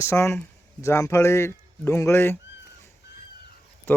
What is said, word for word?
લસણ, જામફળી, ડુંગળી. તો